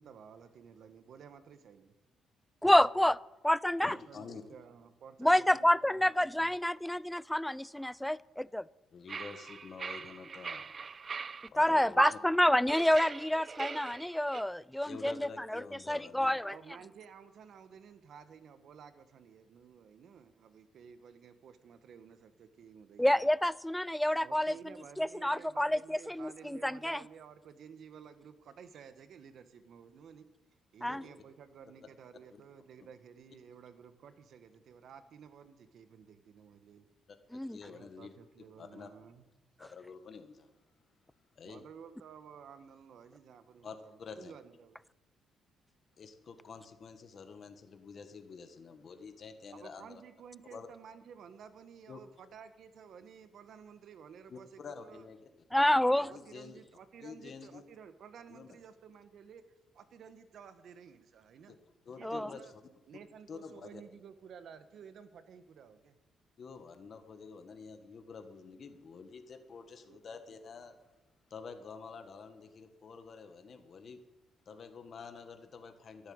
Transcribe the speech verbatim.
भावालाई तिनीहरुलाई नि बोले मात्रै छैन को को प्रचण्ड मैले त प्रचण्डको ज्वाइँ नाति नातिना छन् भन्ने सुनेको छु है एकदम लिडरशिप नभइकन त तर वास्तवमा भन्ने एउटा लिडर छैन भने यो यो जेनरेसनहरु त्यसरी गयो भने मान्छे आउँछन् आउँदैन नि थाहा छैन बोलाको छन् हेर्नु हैन अब केही कहिलेकाहीँ पोस्ट मात्रै हुन सक्छ केही हुँदैन यता सुन न एउटा कलेजको निस्केपछि अर्को कलेज त्यसै निस्किन्छन् के अर्को जेनजीवाला ग्रुप खटाइसकेको छ के लिडरशिपमा बुझ्नु नि हिजो बैठक गर्ने केटाहरु यतो देख्दाखेरि एउटा ग्रुप कटिसकेको छ त्यो रातिन पनि चाहिँ केही पनि देख्दिन मैले खतरगोल पनि हुन्छ है खतरगोल त अब आन्दोलन भयो नि जहाँ पनि अर्को कुरा चाहिँ यसको कन्सिक्वेन्सेसहरु मान्छेले बुझाछि बुझाछिन भोलि चाहिँ त्यहाँनेर आन्दोलन कन्सिक्वेन्सेस त मान्छे भन्दा पनि अब फटा के छ भने प्रधानमन्त्री भनेर बसेको अ हो अतिरञ्जित अतिरञ्जित प्रधानमन्त्री जस्तो मान्छेले अतिरञ्जित जवाफ दिएर हिड्छ हैन नेसनको सोभरेनिटीको कुरा लाएर त्यो एकदम फटाइ कुरा हो के त्यो भन्न खोजेको भन्दा नि यहाँ यो कुरा बुझ्नु कि भोलि चाहिँ प्रोटेस्ट हुँदा त्यहाँ तपाई गमला ढलान देखि फोहोर गरे भने भोलि तपाईको महानगरले तपाई फाइन